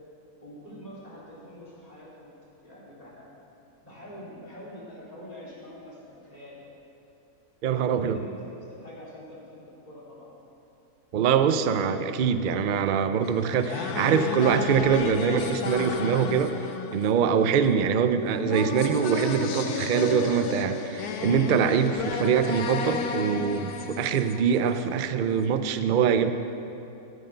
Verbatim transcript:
وكل ما افتح التليفون واشوف حياتهم، يعني بح- بحاول بحاول بحاول اعيش معاهم مثلا في خيالي. يا نهار انت ابيض. كده نفس الحاجه عشان انت بتحب الكوره طبعا. والله بص انا اكيد يعني انا انا برضه بتخيل. عارف كل واحد فينا كده بيبقى دايما في سيناريو في دماغه كده، ان هو او حلم، يعني هو بيبقى زي سيناريو وحلم انت بتقعد تتخيله كده طول ما انت قاعد، ان انت لعيب في فريقك المفضل وفي اخر دقيقه في اخر الماتش اللي هو هيجيب